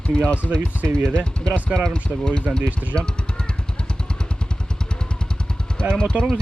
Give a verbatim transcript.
Kimyası da üst seviyede. Biraz kararmış tabii, o yüzden değiştireceğim. Yani motorumuz